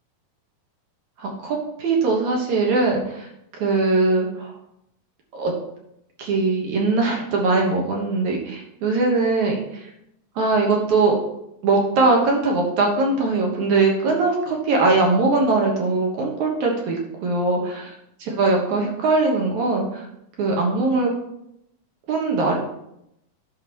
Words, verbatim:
아 커피도 사실은 그 어 이렇게 옛날부터 많이 먹었는데 요새는 아 이것도 먹다가 끊다 먹다가 끊다 해요. 근데 끊은 커피 아예 안 먹은 날에도 꿈꿀 때도 있고요. 제가 약간 헷갈리는 건 그 악몽을 꾼 날